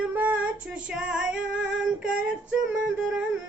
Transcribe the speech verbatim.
ما چھُ شایان کرکھ ژٕ مندرن